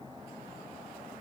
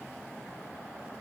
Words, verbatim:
(no speech)